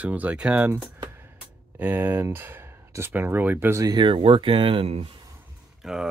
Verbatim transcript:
soon as I can. And just been really busy here working and uh,